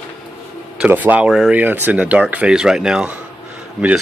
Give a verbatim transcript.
to the flower area. It's in the dark phase right now. Let me just